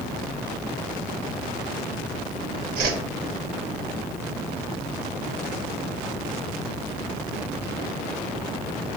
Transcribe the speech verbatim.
(no speech)